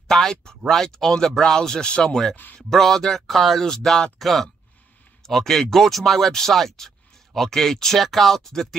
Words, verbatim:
type right on the browser somewhere, brother carlos dot com. Okay, go to my website. Okay, check out the